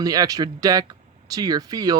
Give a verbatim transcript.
the extra deck to your field.